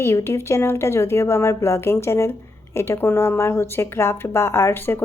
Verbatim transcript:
YouTube চ্যানেলটা যদিও বা আমার ব্লগিং চ্যানেল, এটা কোনো আমার হচ্ছে ক্রাফট বা আর্টসের